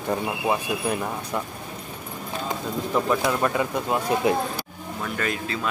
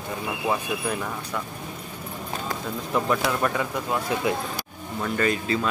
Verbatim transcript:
खतरनाक वास येतोय ना असा, नुसतं बटर बटरचाच वास येतोय मंडळी. डिमार्ट